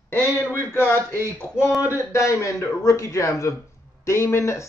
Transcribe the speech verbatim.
And we've got a quad diamond rookie gems of Damon